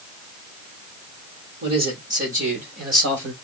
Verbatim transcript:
"What is it?" said Jude, in a softened